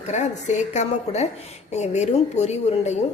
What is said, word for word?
அது சேர்க்காம கூட நீங்கள் வெறும் பொரி உருண்டையும்